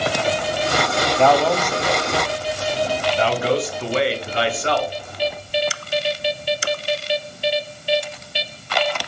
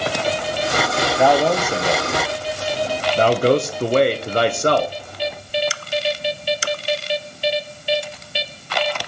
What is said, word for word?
Thou lonesome, thou goest the way to thyself.